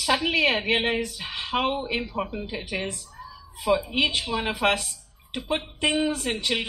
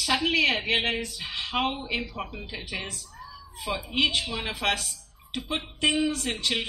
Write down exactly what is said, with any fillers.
Suddenly I realized how important it is for each one of us to put things in children's